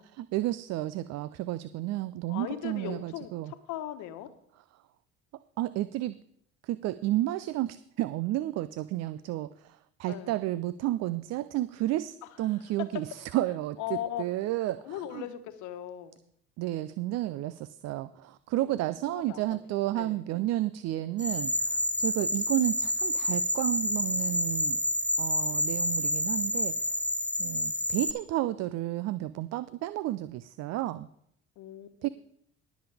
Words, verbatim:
먹였어요 제가. 그래 가지고는 너무 깜짝 아이들이 놀라 엄청 가지고 착하네요. 어 아 애들이 그러니까 입맛이란 게 없는 거죠. 그냥 저 예. 발달을 못한 건지 하여튼 그랬었던 기억이 있어요 어 어쨌든. 너무 놀라셨겠어요. 네 굉장히 놀랐었어요. 그러고 나서 특히 인제 한 또 아버님 네. 한 몇 년 뒤에는 제가 이거는 참 잘 까먹는 어 내용물이긴 한데 어 베이킹 파우더를 한 몇 번 빠 빼먹은 적이 있어요. 오. 백